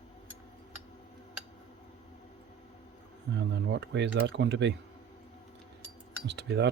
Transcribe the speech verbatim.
And then what way is that going to be? It has to be that